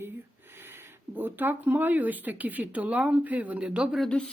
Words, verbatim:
Бо так маю ось такі фітолампи, вони добре досвідчені.